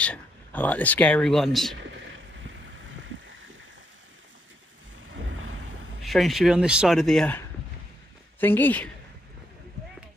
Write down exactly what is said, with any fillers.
I like the scary ones. Strange to be on this side of the uh, thingy.